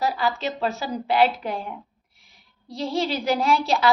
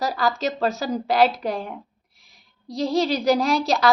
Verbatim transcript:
पर आपके पर्सन बैठ गए हैं। यही रीज़न है कि आप